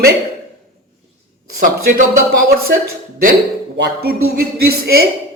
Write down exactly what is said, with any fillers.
make subset of the power set. Then what to do with this A?